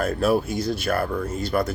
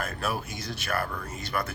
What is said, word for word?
I know he's a jobber. He's about to